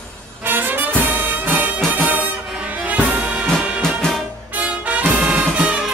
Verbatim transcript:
(no speech)